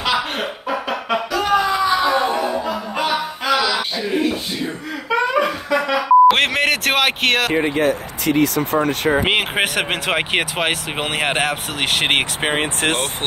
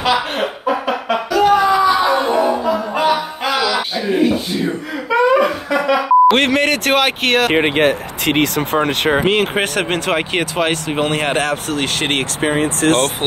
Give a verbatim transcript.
I hate you. We've made it to IKEA. Here to get T D some furniture. Me and Chris have been to IKEA twice. We've only had absolutely shitty experiences. Hopefully